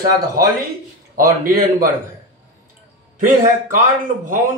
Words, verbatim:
साथ हॉली और नीरेनबर्ग है। फिर है कार्ल वॉन